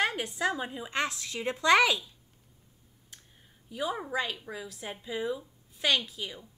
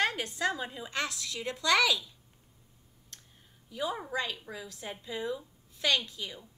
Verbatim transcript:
friend is someone who asks you to play. You're right, Roo, said Pooh. Thank you.